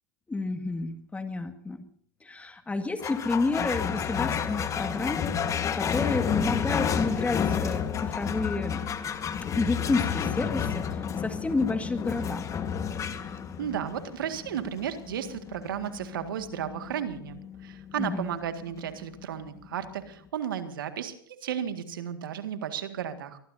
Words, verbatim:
Мгм. Понятно. А есть ли примеры государственных программ, которые помогают внедрять, э, цифровые медицинские сервисы в совсем небольших городах? Да, вот в России, например, действует программа «Цифровое здравоохранение». Она Мгм. помогает внедрять электронные карты, онлайн-запись и телемедицину даже в небольших городах.